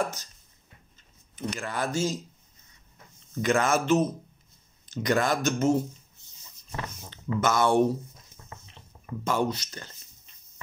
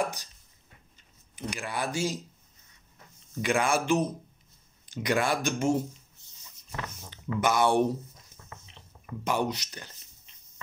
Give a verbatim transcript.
gradi, gradu, gradbu, bau, Baustelle.